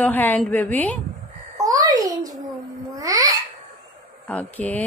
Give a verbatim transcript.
Your hand, baby. Orange, Mama. Okay.